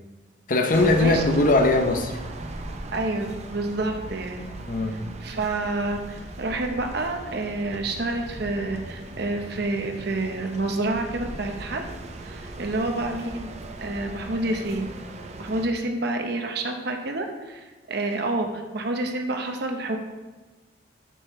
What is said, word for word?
الافلام القديمه ماشي. بيقولوا عليها مصر. ايوه بالظبط يعني. مم. فراحت بقى آه، اشتغلت في آه، في في مزرعة كده بتاعت حد، اللي هو بقى مين، آه، محمود ياسين. محمود ياسين بقى ايه، راح شافها كده. اه آه، محمود ياسين بقى حصل حب